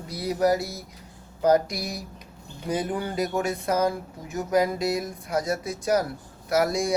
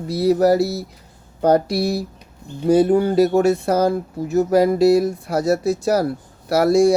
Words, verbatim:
বিয়েবাড়ি, party, balloon decoration, পুজো প্যান্ডেল সাজাতে চান তাহলে